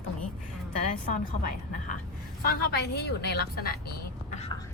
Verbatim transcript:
ตรงนี้จะได้ซ่อนเข้าไปนะคะซ่อนเข้าไปที่อยู่ในลักษณะนี้นะคะ